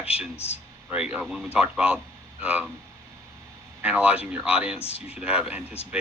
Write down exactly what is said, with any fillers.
actions, right? Uh, when we talked about um, analyzing your audience, you should have anticipated